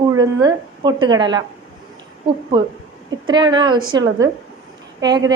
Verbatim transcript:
ഉഴുന്ന്, പൊട്ടുകടല, ഉപ്പ്, ഇത്രയാണ് ആവശ്യമുള്ളത്. ഏകദേശം